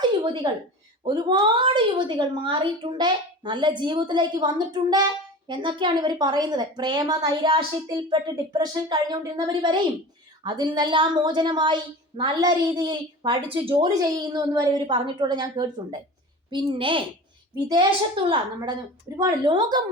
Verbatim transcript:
യുവതികൾ ഒരുപാട് യുവതികൾ മാറിയിട്ടുണ്ട്, നല്ല ജീവിതത്തിലേക്ക് വന്നിട്ടുണ്ട് എന്നൊക്കെയാണ് ഇവർ പറയുന്നത്. പ്രേമ നൈരാശ്യത്തിൽപ്പെട്ട് ഡിപ്രഷൻ കഴിഞ്ഞുകൊണ്ടിരുന്നവർ വരെയും അതിൽ നിന്നെല്ലാം മോചനമായി നല്ല രീതിയിൽ പഠിച്ച് ജോലി ചെയ്യുന്നു എന്ന് വരെ ഇവർ പറഞ്ഞിട്ടുണ്ട്, ഞാൻ കേട്ടിട്ടുണ്ട്. പിന്നെ വിദേശത്തുള്ള നമ്മുടെ ഒരുപാട് ലോകം